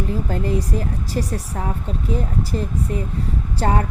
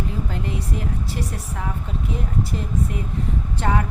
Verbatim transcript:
पहले इसे अच्छे से साफ़ करके अच्छे से चार